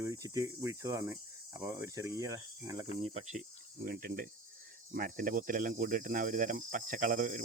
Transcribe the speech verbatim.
ചോദിച്ചിട്ട് വിളിച്ചതാണ്. അപ്പോൾ ഒരു ചെറിയ നല്ല കുഞ്ഞി പക്ഷി വീണിട്ടുണ്ട്. മരത്തിൻ്റെ പൊത്തിലെല്ലാം കൂടി കിട്ടുന്ന ഒരു തരം പച്ച കളർ